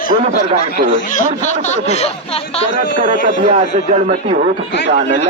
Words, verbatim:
गुल प्रदान करो भरपूर प्रतिभा करत करत अभ्यास जलमती होत सुजान।